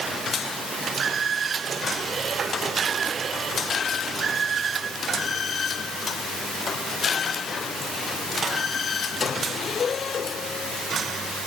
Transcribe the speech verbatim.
(no speech)